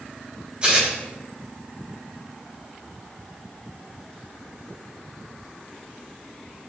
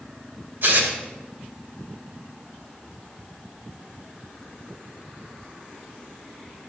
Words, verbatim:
(no speech)